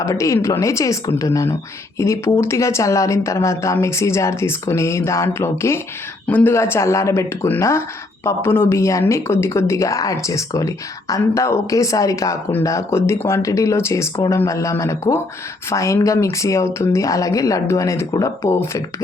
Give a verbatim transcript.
కాబట్టి ఇంట్లోనే చేసుకుంటున్నాను. ఇది పూర్తిగా చల్లారిన తర్వాత మిక్సీ జార్ తీసుకొని దాంట్లోకి ముందుగా చల్లారబెట్టుకున్న పప్పును బియ్యాన్ని కొద్ది కొద్దిగా యాడ్ చేసుకోవాలి. అంతా ఒకేసారి కాకుండా కొద్ది క్వాంటిటీలో చేసుకోవడం వల్ల మనకు ఫైన్గా మిక్సీ అవుతుంది. అలాగే లడ్డు అనేది కూడా పర్ఫెక్ట్గా